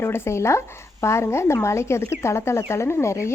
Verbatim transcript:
இதோட செய்யலாம் பாருங்கள். இந்த மலைக்கு அதுக்கு தலை தலை தலைன்னு நிறைய